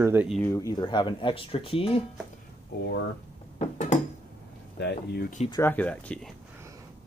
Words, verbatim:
that you either have an extra key or that you keep track of that key.